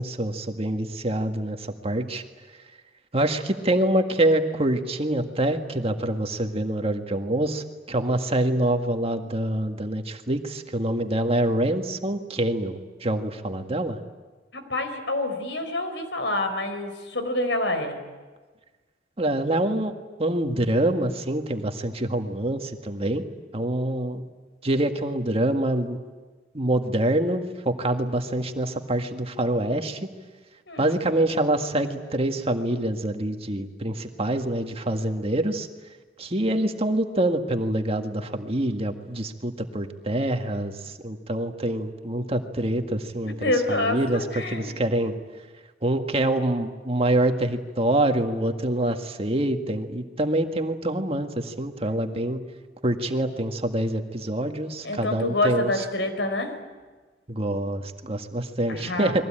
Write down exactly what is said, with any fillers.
sou, sou bem viciado nessa parte. Eu acho que tem uma que é curtinha até, que dá pra você ver no horário de almoço, que é uma série nova lá da, da Netflix, que o nome dela é Ransom Canyon. Já ouviu falar dela? Rapaz, eu ouvi, eu já ouvi falar, mas sobre o que que ela é? Olha, ela é um, um drama, assim, tem bastante romance também. É um, diria que é um drama moderno, focado bastante nessa parte do faroeste. Basicamente, ela segue três famílias ali de principais, né, de fazendeiros, que eles estão lutando pelo legado da família, disputa por terras, então tem muita treta assim entre as Exato. famílias, porque eles querem um quer um, um maior território, o outro não aceita, e também tem muito romance assim, então ela é bem curtinha, tem só dez episódios, Então cada tu um tem gosta das uns. treta, né? Gosto, gosto bastante.